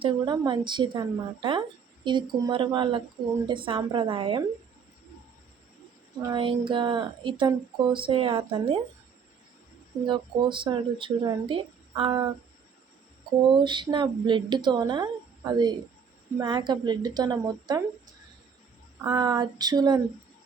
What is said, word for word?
కూడా మంచిది అన్నమాట. ఇది కుమ్మరి వాళ్ళకు ఉండే సాంప్రదాయం. ఇంకా ఇతను కోసే అతన్ని ఇంకా కోస్తాడు చూడండి. ఆ కోసిన బ్లడ్తోన అది మేక బ్లడ్తోన మొత్తం ఆ అచ్చులను